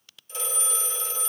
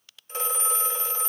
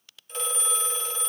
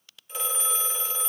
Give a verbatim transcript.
(no speech)